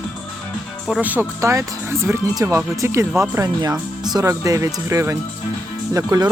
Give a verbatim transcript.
Порошок Tide, зверніть увагу, тільки два прання, сорок дев'ять гривень. Для кольору